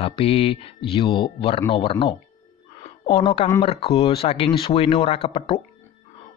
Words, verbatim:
Tapi yo werna-werna. Ana kang merga saking suwene ora kepethuk.